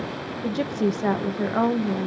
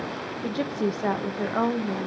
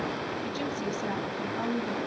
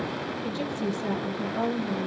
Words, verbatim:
The gypsy sat with her own hand